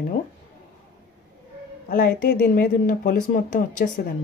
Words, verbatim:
నేను అలా అయితే దీని మీద ఉన్న పొలుసు మొత్తం వచ్చేస్తుంది.